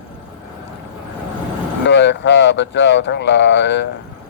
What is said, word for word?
ด้วยข้าพเจ้าทั้งหลาย